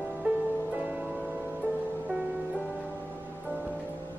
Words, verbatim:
(no speech)